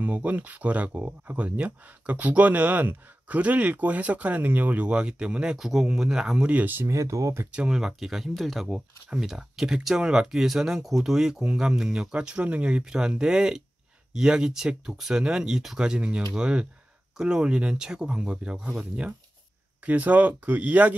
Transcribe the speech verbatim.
과목은 국어라고 하거든요. 그러니까 국어는 글을 읽고 해석하는 능력을 요구하기 때문에 국어 공부는 아무리 열심히 해도 백 점을 맞기가 힘들다고 합니다. 이렇게 백 점을 맞기 위해서는 고도의 공감 능력과 추론 능력이 필요한데 이야기책 독서는 이 두 가지 능력을 끌어올리는 최고 방법이라고 하거든요. 그래서 그 이야기